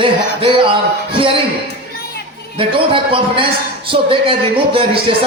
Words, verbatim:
They, they are fearing. They don't have confidence, so they can remove their registration.